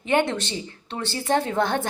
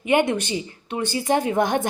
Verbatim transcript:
या दिवशी तुळशीचा विवाह